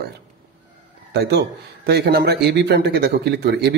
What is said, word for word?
তাই তো? তো এখানে আমরা এ বি প্রাইমটাকে দেখো কি লিখতে পারি?